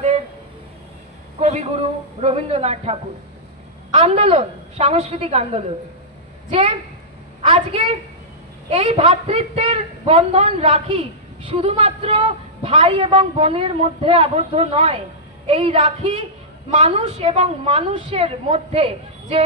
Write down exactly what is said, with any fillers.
কবিগুরু রবীন্দ্রনাথ ঠাকুর আন্দোলন সাংস্কৃতিক আন্দোলন যে আজকে এই ভ্রাতৃত্বের বন্ধন রাখি শুধুমাত্র ভাই এবং বোনের মধ্যে আবদ্ধ নয়, এই রাখি মানুষ এবং মানুষের মধ্যে যে